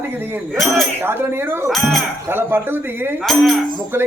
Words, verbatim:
దిగింది చేతుల నీరు తల పట్టుకు దిగి ముక్కలు